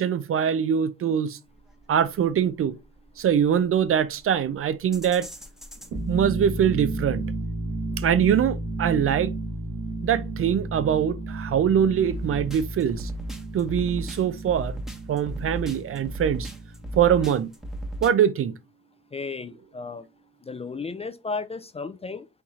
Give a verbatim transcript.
while your tools are floating too. So even though that's time, I think that must be feel different. And you know, I like that thing about how lonely it might be feels to be so far from family and friends for a month. What do you think? Hey, uh, the loneliness part is something